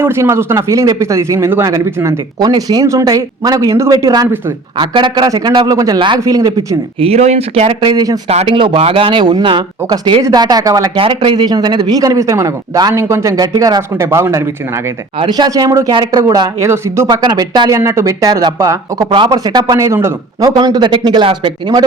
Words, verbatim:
Cinema చూస్తున్న feeling తెప్పిస్తుంది ఈ సీన్. ఎందుకు నాకు అనిపించింది అంతే. కొన్ని సీన్స్ ఉంటాయి మనకు ఎందుకు పెట్టిరా అనిపిస్తుంది. అక్కడక్కడ సెకండ్ హాఫ్ లో కొంచెం లాగ్ ఫీలింగ్ తెప్పించింది. హీరోయిన్స్ క్యారెక్టరైజేషన్ స్టార్టింగ్ లో బాగానే ఉన్నా ఒక స్టేజ్ దాటాక వాళ్ళ క్యారెక్టరైజేషన్స్ అనేది వీక్ అనిపిస్తాయి మనకు. దాన్ని ఇంకొంచెం గట్టిగా రాసుకుంటే బాగుండి అనిపించింది నాకైతే. హర్ష చేముడు క్యారెక్టర్ కూడా ఏదో సిద్ధు పక్కన పెట్టాలి అన్నట్టు పెట్టారు తప్ప ఒక ప్రాపర్ సెటప్ అనేది ఉండదు. No coming to the technical aspect, cinema